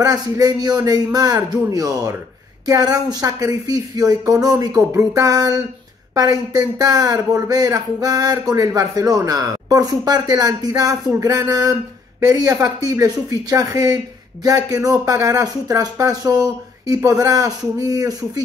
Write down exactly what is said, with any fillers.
brasileño Neymar junior, que hará un sacrificio económico brutal para intentar volver a jugar con el Barcelona. Por su parte, la entidad azulgrana vería factible su fichaje, ya que no pagará su traspaso y podrá asumir su fichaje